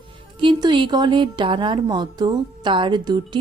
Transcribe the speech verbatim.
কিন্তু ঈগলের ডানার মতো তার দুটি